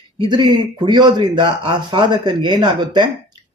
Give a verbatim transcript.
ಇದ್ರ ಕುಡಿಯೋದ್ರಿಂದ ಆ ಸಾಧಕನಿಗೆ ಏನಾಗುತ್ತೆ,